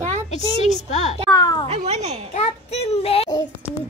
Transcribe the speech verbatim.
Captain, it's six bucks. Wow. I won it. Captain May.